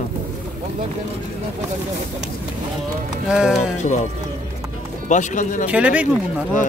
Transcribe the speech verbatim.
Ee, Kelebek mi bunlar?